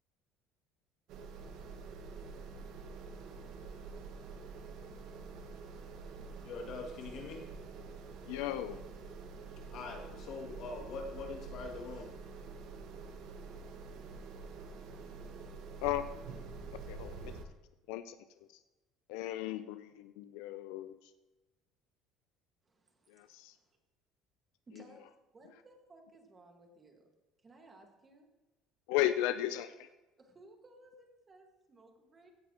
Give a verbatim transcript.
Yo, Dubs, can you hear me? Yo. Alright, so uh, what what inspired the room? Um. Okay, hold on. One sentence. Embryos. Yes. Doug, no. What the fuck is wrong with you? Can I ask you? Wait, did I do something? Who goes and says smoke break